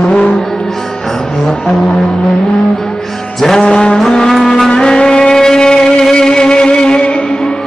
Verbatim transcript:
I will